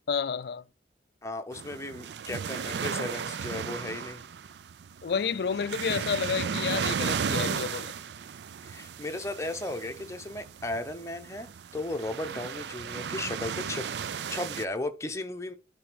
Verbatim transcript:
हाँ हाँ हाँ। हाँ उसमें भी कैप्टन क्रिस एवंस जो है वो है ही नहीं। वही ब्रो, मेरे को भी ऐसा लगा कि यार ये गलत किया इन लोगों ने। मेरे साथ ऐसा हो गया कि जैसे मैं आयरन मैन है तो वो रॉबर्ट डाउनी जूनियर की शक्ल पे छप छप गया है, वो अब किसी मूवी